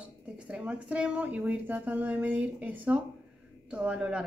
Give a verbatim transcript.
de extremo a extremo y voy a ir tratando de medir eso todo a lo largo.